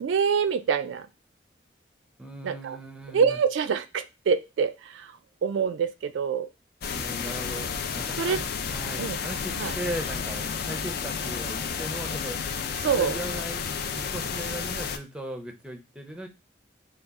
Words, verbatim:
ねえ、みたいな。うーなんか、ねん。えじゃなくってって思うんですけど。なるほど。なんか、それはうん、話しはい。て、なんか解決策を言っても、その、そう。それを言わない、娘がずっと愚痴を言ってるの